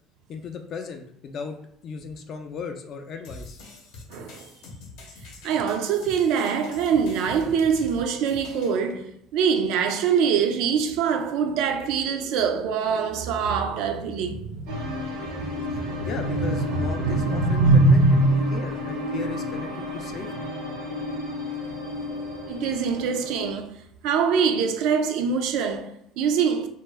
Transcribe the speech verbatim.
into the present without using strong words or advice. I also feel that when life feels emotionally cold, we naturally reach for food that feels uh, warm, soft, or filling. Yeah, because warmth is often connected to care, and care is connected to safety. It is interesting how we describe emotion using